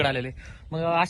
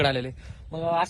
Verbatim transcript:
आलेले. मग